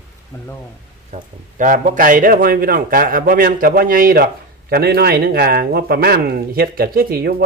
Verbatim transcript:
มันโล่งครับผมกะบ่ไก่เด้อพ่อพี่น้องกะบ่แม่นกะบ่ใหญ่ดอกกะน้อยๆนึงกะงบประมาณเฮ็ดก็คือสิอยู่